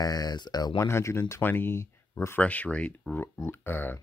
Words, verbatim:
has a one hundred twenty refresh rate, uh,